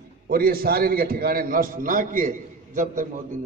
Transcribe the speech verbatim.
और ये सारे इनके ठिकाने नष्ट ना किए जब तक मोदी